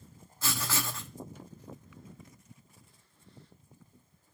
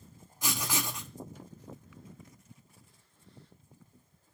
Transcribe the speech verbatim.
(no speech)